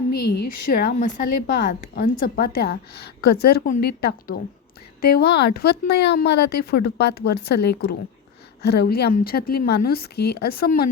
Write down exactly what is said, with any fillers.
मी शिळा मसाले भात आणि चपात्या कचरकुंडीत टाकतो तेव्हा आठवत नाही आम्हाला ते फुटपाथवरचं लेकरू. हरवली आमच्यातली माणुसकी असं म्हण